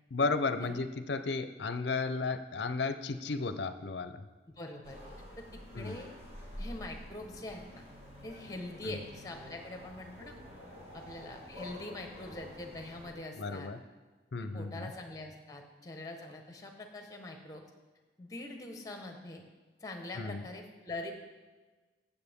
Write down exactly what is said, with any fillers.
बरोबर. म्हणजे तिथं ते अंगाला अंगात चिकचिक होतं आपलंवालं. बरोबर. तर तिकडे हं. हे मायक्रोब्स जे आहेत ना, ते हेल्दी हं. आहेत. जसं आपल्याकडे आपण म्हणतो ना, आपल्याला हेल्दी मायक्रोब्स आहेत, जे दह्यामध्ये असतात, बरोबर. हं, हं, पोटाला हं. चांगले असतात, शरीराला चांगले असतात. तशा प्रकारचे मायक्रोब्स दीड दिवसामध्ये चांगल्या हं. प्रकारे फ्लरिश